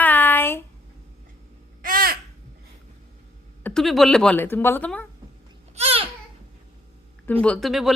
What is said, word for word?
high তুমি বললে বলে তুমি বলো তো মা তুমি তুমি